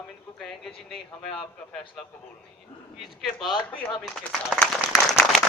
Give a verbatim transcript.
हम इनको कहेंगे जी नहीं, हमें आपका फैसला कबूल नहीं है, इसके बाद भी हम इनके साथ